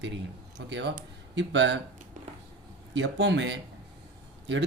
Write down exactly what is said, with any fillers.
தெரியும். ஓகேவா? இப்போ எப்போவுமே